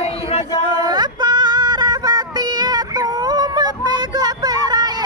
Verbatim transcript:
पार्वती तू मत घबरा।